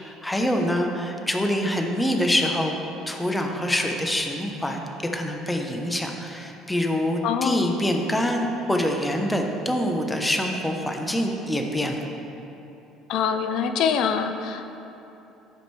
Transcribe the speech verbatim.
还有呢，竹林很密的时候，土壤和水的循环也可能被影响，比如地哦，变干，或者原本动物的生活环境也变了。哦，原来这样啊。